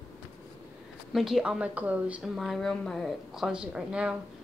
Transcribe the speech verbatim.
I'm gonna keep all my clothes in my room, my closet right now.